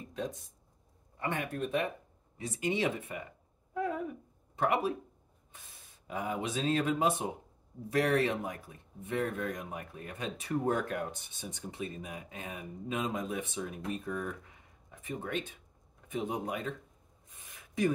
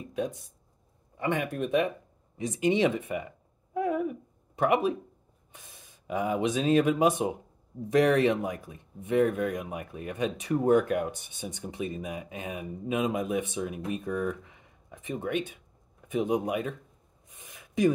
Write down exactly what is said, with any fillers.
That's, I'm happy with that. Is any of it fat? Uh, probably. Uh, was any of it muscle? Very unlikely. Very, very unlikely. I've had two workouts since completing that, and none of my lifts are any weaker. I feel great. I feel a little lighter.